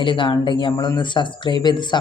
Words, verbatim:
അതിൽ കാണണ്ടെങ്കിൽ നമ്മളൊന്ന് സബ്സ്ക്രൈബ് ചെയ്ത്